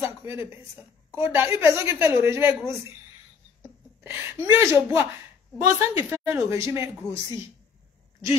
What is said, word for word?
à combien de personnes? Koda, une personne qui fait le régime est grossie. Mieux je bois. Bon sang qui fait le régime est grossi. Du